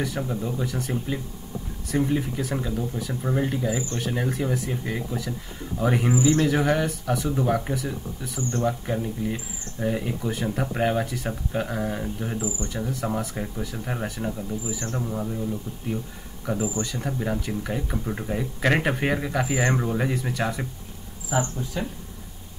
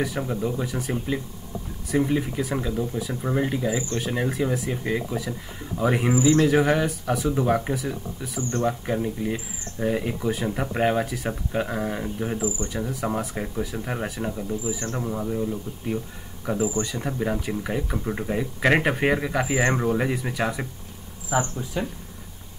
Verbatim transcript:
System का दो question, simply simplification का दो क्वेश्चन, प्रोबेबिलिटी का एक क्वेश्चन, एलसीएम एचसीएफ का एक क्वेश्चन, और हिंदी में जो है अशुद्ध वाक्यों से शुद्ध वाक्य करने के लिए एक क्वेश्चन था। पर्यायवाची शब्द का जो है दो क्वेश्चन था, समास का एक क्वेश्चन था, रचना का दो क्वेश्चन था, मुहावरे और लोकोक्तियों का दो क्वेश्चन था, विराम चिन्ह का एक, कंप्यूटर का एक। करंट अफेयर का काफी अहम रोल है जिसमें चार से सात क्वेश्चन